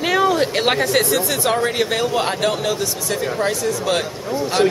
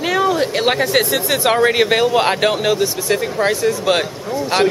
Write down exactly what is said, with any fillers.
Now, like I said, since it's already available, I don't know the specific prices, but oh, so